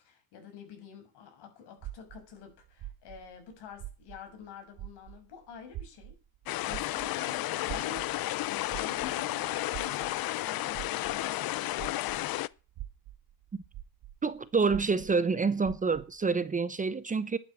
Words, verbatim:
ya da ne bileyim AKUT'a katılıp e, bu tarz yardımlarda bulunanlar, bu ayrı bir şey. Çok doğru bir şey söyledin en son söylediğin şeyle. Çünkü